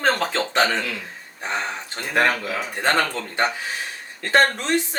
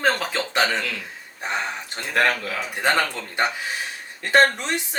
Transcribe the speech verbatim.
명밖에 없다는 음. 아, 대단한 거야. 대단한 겁니다. 일단 루이스